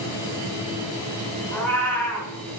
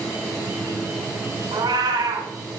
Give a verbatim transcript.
(no speech)